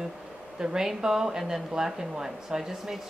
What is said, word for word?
the rainbow and then black and white. So I just made